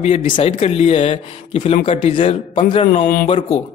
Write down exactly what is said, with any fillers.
ये डिसाइड कर लिया है कि फिल्म का टीजर पंद्रह नवंबर को